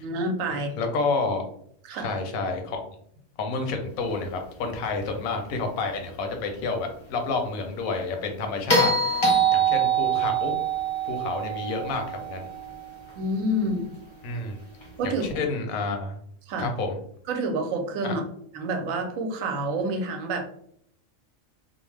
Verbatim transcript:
น่าไปแล้วก็ชายค่ะชายของของเมืองเฉิงตูเนี่ยครับคนไทยส่วนมากที่เขาไปเนี่ยเขาจะไปเที่ยวแบบรอบๆเมืองด้วยจะเป็นธรรมชาติอย่างเช่นภูเขาภูเขาเนี่ยมีเยอะมากแถวนั้นอืมอืมก็ถืออย่างเช่นอ่าคค่ะรับผมก็ถือว่าครบเครื่องอ่ะเนาะทั้งแบบว่าภูเขามีทั้งแบบ